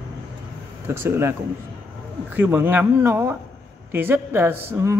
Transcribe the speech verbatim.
thực sự là cũng khi mà ngắm nó thì rất là